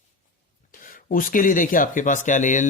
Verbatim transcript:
उसके लिए देखिए आपके पास क्या ले